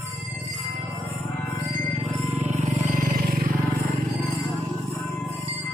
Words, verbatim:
(no speech)